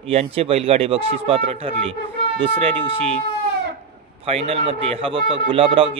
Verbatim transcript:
यांचे बैलगाडी बक्षीस पात्र ठरले। दुसऱ्या दिवशी फायनलमध्ये हबप गुलाबराव